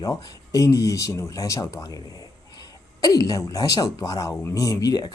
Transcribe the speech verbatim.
ရောအိန္ဒိယရှင်တို့လမ်းလျှောက်သွားခဲ့တယ်အဲ့ဒီလမ်းကိုလမ်းလျှောက်သွားတာကိုမြင်ပြီးတဲ့